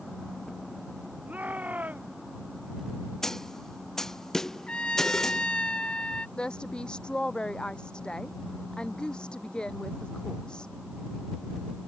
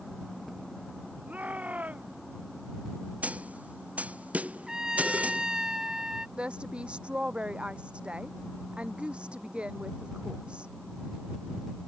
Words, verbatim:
There's to be strawberry ice today, and goose to begin with, of course.